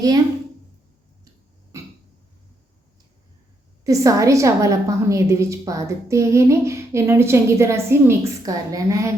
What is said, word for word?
ਗਿਆ ਤੇ ਸਾਰੇ ਚਾਵਲ ਆਪਾਂ ਹੁਣ ਇਹਦੇ ਵਿੱਚ ਪਾ ਦਿੱਤੇ ਹੈਗੇ ਨੇ। ਇਹਨਾਂ ਨੂੰ ਚੰਗੀ ਤਰ੍ਹਾਂ ਅਸੀਂ ਮਿਕਸ ਕਰ ਲੈਣਾ ਹੈ।